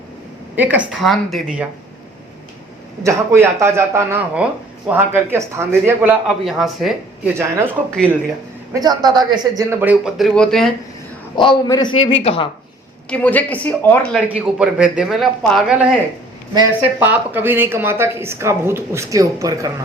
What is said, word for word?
एक स्थान दे दिया, जहाँ कोई आता जाता ना हो वहाँ करके स्थान दे दिया, बोला अब यहाँ से ये जाए ना, उसको कील दिया। मैं जानता था कि ऐसे जिन्न बड़े उपद्रवी होते हैं, और वो मेरे से ये भी कहा कि मुझे किसी और लड़की के ऊपर भेज दे। मैंने पागल है, मैं ऐसे पाप कभी नहीं कमाता कि इसका भूत उसके ऊपर करना।